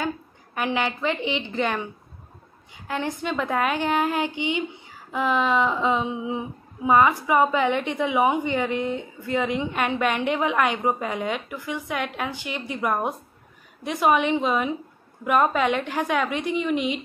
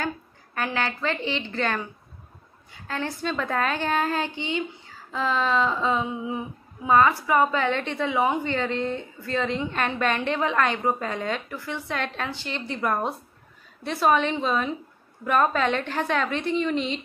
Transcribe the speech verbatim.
And net wait eight gram. And इसमें बताया गया है कि Mars brow palette is a long wearing and bendable eyebrow palette to fill set and shape the brows. This all-in-one brow palette has everything you need